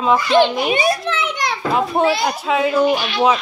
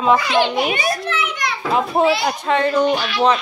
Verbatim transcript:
of my list. I'll put a total of what